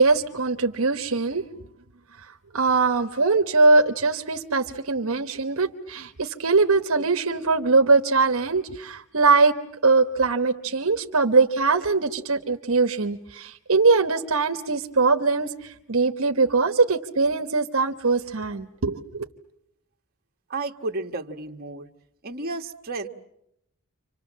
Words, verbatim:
guest contribution uh, won't ju- just be specific invention but a scalable solution for global challenge like uh, climate change, public health, and digital inclusion. India understands these problems deeply because it experiences them firsthand. I couldn't agree more. India's strength